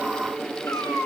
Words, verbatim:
(no speech)